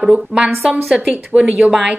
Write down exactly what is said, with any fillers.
รุกบันส้มสถิทวนโยบาย